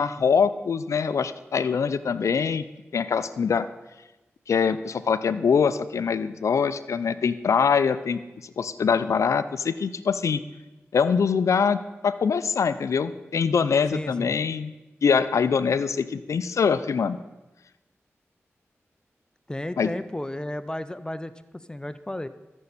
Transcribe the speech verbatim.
Marrocos, né? Eu acho que Tailândia também, que tem aquelas comidas que é, o pessoal fala que é boa, só que é mais exótica, né? Tem praia, tem hospedagem barata. Eu sei que, tipo assim, é um dos lugares para começar, entendeu? Tem Indonésia sim, também, sim. E a, a Indonésia eu sei que tem surf, mano. Tem, Aí, tem, pô. É, mas, mas é tipo assim, igual eu te falei.